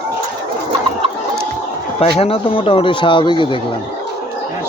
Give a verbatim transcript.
পায়খানা তো মোটামুটি স্বাভাবিকই দেখলাম।